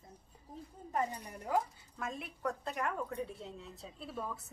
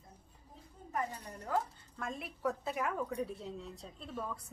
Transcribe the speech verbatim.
కుంకుమ పరణలో మళ్ళీ కొత్తగా ఒకటి డిజైన్ చేయించాను. ఇది బాక్స్